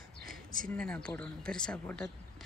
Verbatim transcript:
சின்ன நான் போடணும், பெருசாக போட்டால்